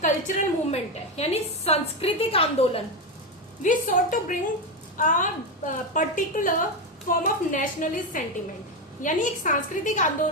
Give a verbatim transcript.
Cultural movement है, यानी सांस्कृतिक आंदोलन। We sought to bring a particular form of nationalist sentiment, यानी एक सांस्कृतिक आंदोलन